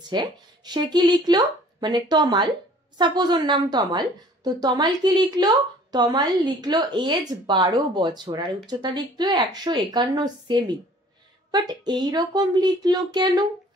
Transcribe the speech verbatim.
সে কি লিখলো, মানে তমাল, সাপোজ ওর নাম তমাল, তো তমাল কি লিখলো, তমাল লিখলো এজ বারো বছর আর উচ্চতা লিখলো একশো একান্ন সেমি। বাট এইরকম লিখলো কেন?